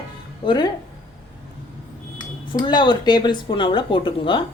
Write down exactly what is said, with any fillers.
ஒரு ஃபுல்லாக ஒரு டேபிள் ஸ்பூன் அவ்வளோ போட்டுக்குங்க.